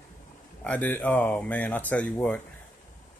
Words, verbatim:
I did. Oh man, I tell you what.